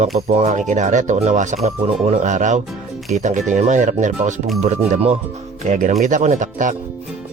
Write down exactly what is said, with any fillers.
Ako po ang aking kinare. Ito, nawasak na po nung unang araw. Kitang kita nyo naman, hirap na hirap ako sa paborito ng damo. Kaya ginamit ako ng taktak.